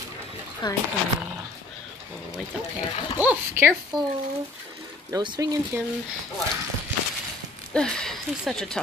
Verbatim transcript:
Hi, honey. Oh, it's okay. Oof, careful. No swinging him. Ugh, he's such a tough